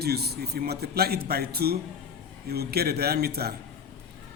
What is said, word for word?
If you multiply it by two, you will get a diameter